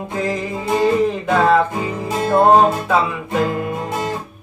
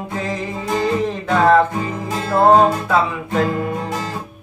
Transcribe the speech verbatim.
khi đã khi nó tâm tình